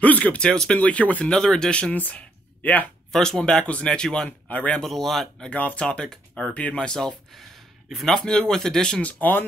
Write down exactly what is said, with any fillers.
Who's good, Potato? Spindleak here with another additions. Yeah, first one back was an etchy one. I rambled a lot. I got off topic. I repeated myself. If you're not familiar with additions on